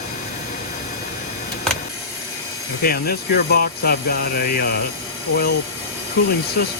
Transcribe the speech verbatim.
Okay, on this gearbox I've got a uh, oil cooling system.